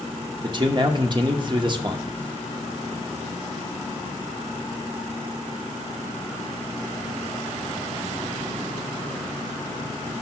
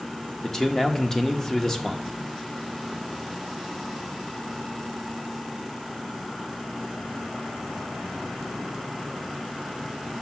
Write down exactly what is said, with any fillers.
The two now continued through the swamp.